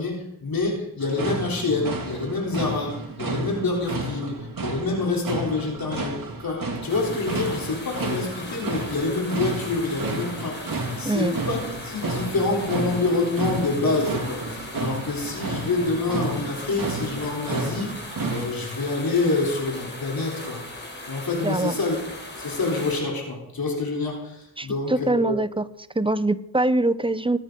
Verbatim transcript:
mais il y a les mêmes H et M, il y a les mêmes Zara, il y a les mêmes Burger King, il y a les mêmes restaurants végétariens. Enfin, tu vois ce que je veux dire? Je ne sais pas comment expliquer, mais il y a les mêmes voitures, il y a les mêmes... Enfin, c'est pas si différent pour l'environnement de base. Alors que si je vais demain en Afrique, si je vais en Asie, euh, je vais aller euh, sur une planète. Quoi. En fait, c'est ça, c'est ça que je recherche. Quoi. Tu vois ce que je veux dire? Je suis Donc, totalement euh... d'accord. Parce que bon, je n'ai pas eu l'occasion